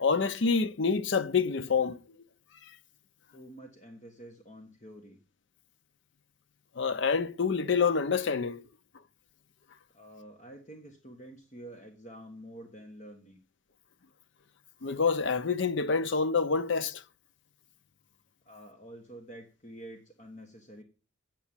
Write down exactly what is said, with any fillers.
Honestly, it needs a big reform. Too much emphasis on theory. Uh, and too little on understanding. Uh, I think students fear exam more than learning. Because everything depends on the one test. Uh, also, that creates unnecessary.